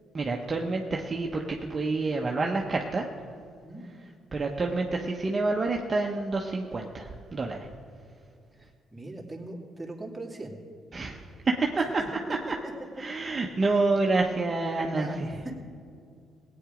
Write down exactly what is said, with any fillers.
Mira, actualmente así, porque tú puedes evaluar las cartas, ¿Mm? pero actualmente así sin evaluar está en doscientos cincuenta dólares. Mira, tengo, te lo compro en cien. No, gracias, Nancy. Nada.